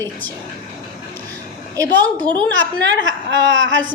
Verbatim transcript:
দিচ্ছে। এবং ধরুন আপনার হাজব্যান্ড